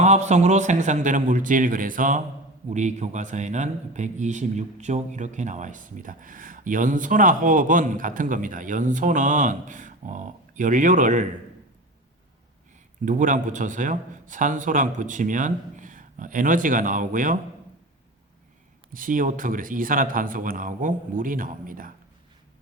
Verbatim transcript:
화합성으로 생성되는 물질, 그래서 우리 교과서에는 백이십육 쪽 이렇게 나와 있습니다. 연소나 호흡은 같은 겁니다. 연소는 어, 연료를 누구랑 붙여서요? 산소랑 붙이면 에너지가 나오고요. 씨 오 투, 그래서 이산화탄소가 나오고 물이 나옵니다.